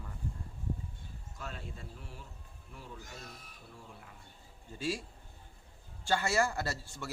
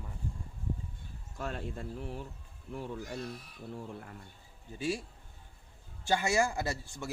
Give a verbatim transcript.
Qala idzan nur nurul ilm wa nurul amal. Jadi cahaya ada sebagai